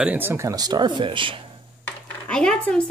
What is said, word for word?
I think it's some kind of starfish. I got some